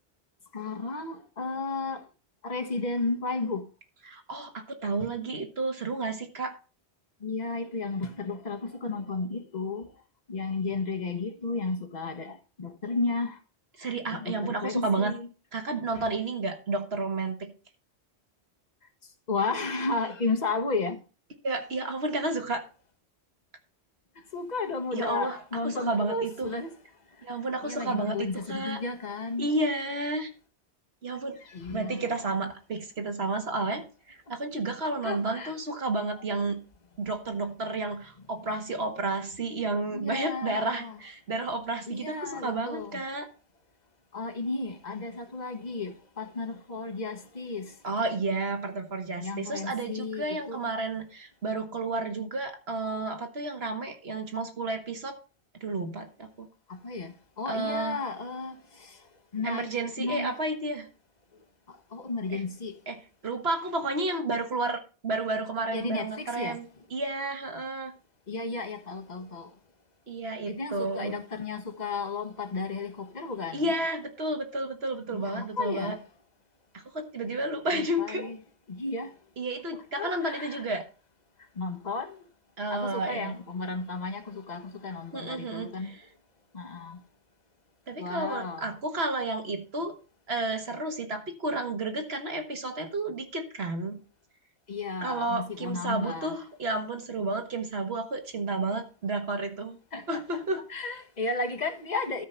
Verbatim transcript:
Sekarang, eee, Resident Playbook. Oh, aku tahu lagi itu. Seru nggak sih, Kak? Iya, itu yang dokter-dokter, aku suka nonton itu, yang genre kayak gitu, yang suka ada dokternya, Seri A, ya dokter ampun aku suka banget. versi. Kakak nonton ini nggak, Dokter Romantik? Wah, Kim Sabu ya? Ya, ya ampun kakak suka. Suka dong, Ya udah Allah, aku nonton suka banget terus, itu. udah Ya ampun, aku dia suka lagi banget nungguin itu, season Kak. tiga kan? Iya. Ya ampun, berarti Iya. kita sama, fix kita sama soalnya. Aku juga kalau nonton tuh suka banget yang dokter-dokter yang operasi-operasi yang Iya, banyak darah, darah operasi gitu iya aku suka itu. banget, Kak. Oh, ini ada satu lagi, Partner for Justice, Oh iya, Partner for yang Justice. Terus ada versi juga yang itu. kemarin baru keluar juga, eh, apa tuh yang rame, yang cuma sepuluh episode. Aduh lupa aku. Apa ya? Oh iya, Eh, uh, night Emergency, eh night. apa itu ya? Oh, Eh, emergency. eh lupa aku pokoknya yang baru keluar baru-baru kemarin Ya di baru Netflix ya? ngetren. Iya, heeh. Iya iya ya, tahu tahu tahu. Iya Itu yang itu. suka dokternya suka lompat dari helikopter bukan? Iya, betul betul betul betul Iya banget, apa betul ya? banget. Aku kok tiba-tiba lupa Lupa juga. deh. Iya, Iya itu, kakak nonton itu juga. nonton. Aku Oh suka iya. yang pemeran utamanya, aku suka aku suka nonton dari dulu kan. Nah, Tapi kalau menurut wow. aku kalau yang itu eh, seru sih, tapi kurang greget karena episodenya tuh dikit kan. Iya, Kalau masih mau Kim Sabu nambah. tuh, ya ampun seru banget Kim Sabu, aku cinta banget drakor itu. Iya lagi kan dia ada